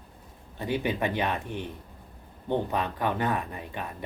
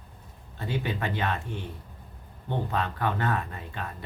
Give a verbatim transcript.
อันนี้เป็นปัญญาที่มุ่งความก้าวหน้าในการ